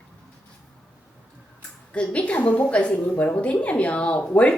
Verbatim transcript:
그 밑에 한번 볼까요, 선생님? 뭐라고 됐냐면 월